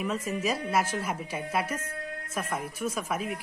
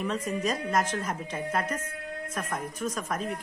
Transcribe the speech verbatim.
animals in their natural habitat, that is safari. Through safari we